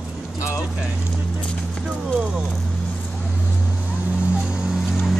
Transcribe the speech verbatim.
Oh, okay. Cool.